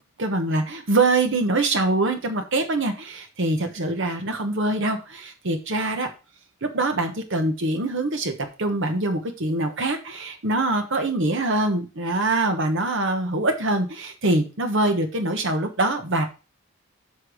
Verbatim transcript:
Kêu bằng là vơi đi nỗi sầu á, trong ngoặc kép á nha, thì thật sự ra nó không vơi đâu. Thiệt ra đó, lúc đó bạn chỉ cần chuyển hướng cái sự tập trung bạn vô một cái chuyện nào khác, nó có ý nghĩa hơn, đó, và nó hữu ích hơn thì nó vơi được cái nỗi sầu lúc đó và